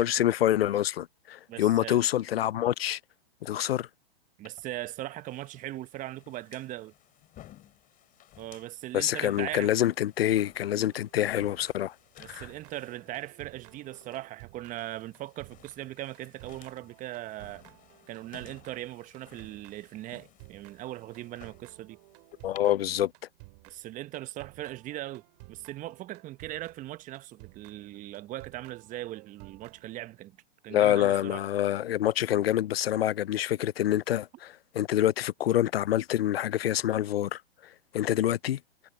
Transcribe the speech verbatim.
ماتش سيمي فاينال اصلا. يوم ما بس توصل تلعب ماتش وتخسر. بس الصراحه كان ماتش حلو والفرقه عندكم بقت جامده قوي. اه بس بس الانتر انت كان كان عارف. لازم تنتهي كان لازم تنتهي حلوة بصراحة. بس الانتر انت عارف فرقه جديده الصراحه. احنا كنا بنفكر في القصه دي قبل كده، ما كانتك اول مره قبل كده كان قلنا الانتر يا اما برشلونه في ال- في النهائي، يعني من اول واخدين بالنا من القصه دي. اه بالظبط. بس الانتر الصراحه فرقه جديده قوي. بس الم- فكك من كده، ايه رايك في الماتش نفسه؟ كانت الاجواء كانت عامله ازاي؟ والماتش كان لعب كان كان لا جامد قوي لا الصراحه. ما الماتش كان جامد، بس انا ما عجبنيش فكرة ان انت انت دلوقتي في الكورة انت عملت ان حاجة فيها اسمها الفار. انت دلوقتي